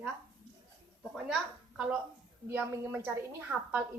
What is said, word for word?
Ya, pokoknya kalau dia ingin mencari ini, hafal ini.